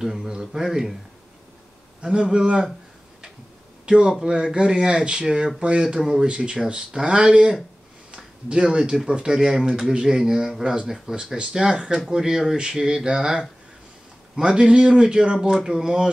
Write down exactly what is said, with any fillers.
Было правильно. Она была теплая, горячая, поэтому вы сейчас встали, делаете повторяемые движения в разных плоскостях, конкурирующие, да, моделируете работу мозга.